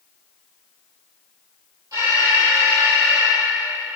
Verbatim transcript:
(no speech)